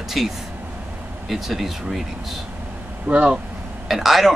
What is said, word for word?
teeth into these readings. Well, and I don't